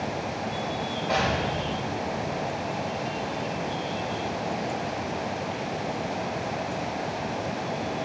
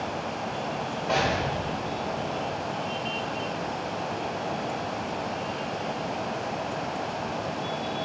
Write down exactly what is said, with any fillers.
(no speech)